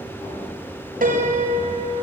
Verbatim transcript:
(no speech)